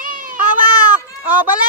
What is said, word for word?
Không à? Ồ, bà Lê